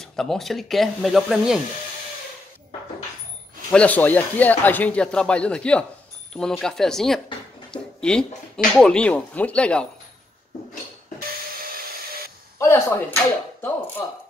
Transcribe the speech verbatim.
tá bom? Se ele quer, melhor para mim ainda. Olha só, e aqui a gente ia trabalhando aqui, ó, tomando um cafezinho e um bolinho, ó, muito legal. Olha só, gente, aí, ó, então, ó,